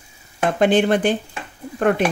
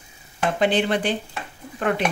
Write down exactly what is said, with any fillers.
पनीरमध्ये protein